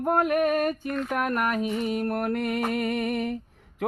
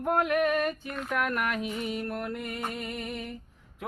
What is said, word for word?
বলে চিন্তা নাহি মনে।